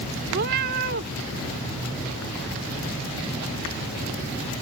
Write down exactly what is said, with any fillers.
(no speech)